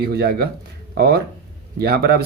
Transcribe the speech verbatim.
हो जाएगा। और यहाँ पर आप